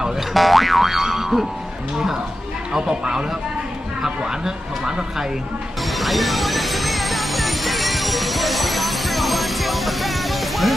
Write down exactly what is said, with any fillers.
เลยนี่ครับเอาเปล่าๆนะครับผักหวานฮะผักหวานผักไข่ไข่